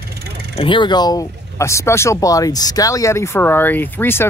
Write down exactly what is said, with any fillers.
And here we go, a special bodied Scaglietti Ferrari three seventy.